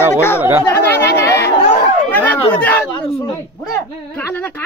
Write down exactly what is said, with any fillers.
हो लगा